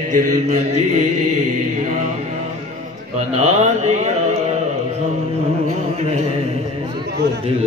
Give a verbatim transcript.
दिल मदीना बना लिया हमने, दिल